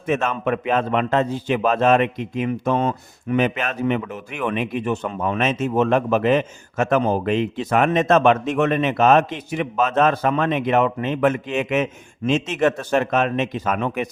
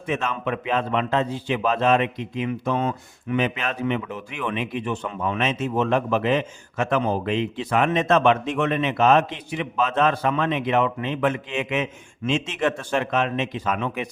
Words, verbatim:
सस्ते दाम पर प्याज बांटा, जिससे बाजार की कीमतों में प्याज में बढ़ोतरी होने की जो संभावनाएं थी वो लगभग खत्म हो गई। किसान नेता भारती गोले ने कहा कि सिर्फ बाजार सामान्य गिरावट नहीं बल्कि एक नीतिगत सरकार ने किसानों के